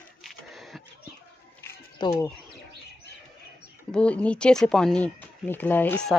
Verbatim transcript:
तो वो नीचे से पानी निकला है इस